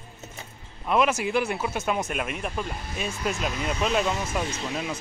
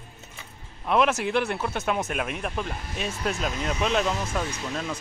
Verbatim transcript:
Ahora, seguidores de En Corto, estamos en la Avenida Puebla. Esta es la Avenida Puebla y vamos a disponernos